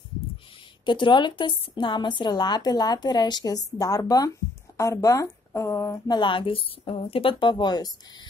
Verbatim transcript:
Keturioliktas namas yra lapė. Lapė reiškia darbą arba uh, melagis, uh, taip pat pavojus.